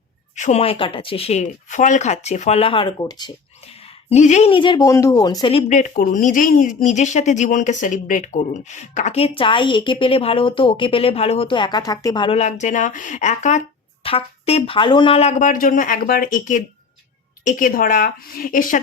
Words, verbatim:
সময় কাটাচ্ছে, সে ফল খাচ্ছে, ফলাহার করছে। নিজেই নিজের বন্ধু হন, সেলিব্রেট করুন, নিজেই নিজের সাথে জীবনকে সেলিব্রেট করুন। কাকে চাই, একে পেলে ভালো হতো, ওকে পেলে ভালো হতো, একা থাকতে ভালো লাগছে না, একা থাকতে ভালো না লাগবার জন্য একবার একে একে ধরা, এর সাথে